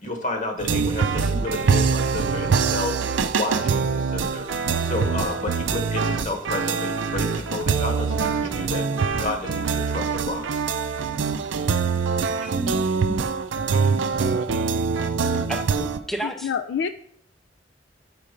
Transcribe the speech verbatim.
you'll find out that Abraham Lincoln really is like the man himself, wife and sister. So, uh, but he went in himself presently, he's ready to go to God. Listen, he knew that God didn't need to trust the promise. Can I? No, his